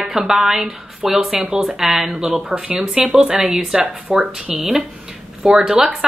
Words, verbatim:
combined foil samples and little perfume samples, and I used up fourteen. For deluxe